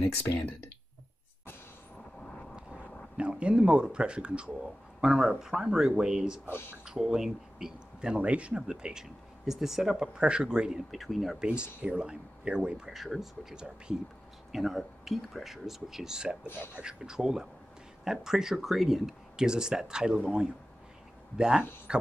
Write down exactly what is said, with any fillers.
expanded. Now, in the mode of pressure control, one of our primary ways of controlling the ventilation of the patient is to set up a pressure gradient between our base airline airway pressures, which is our PEEP, and our peak pressures, which is set with our pressure control level. That pressure gradient gives us that tidal volume. That,